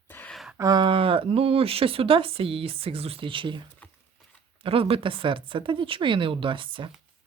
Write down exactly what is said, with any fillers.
А, ну, щось удасться їй з цих зустрічей? Розбите серце. Та нічого їй не удасться.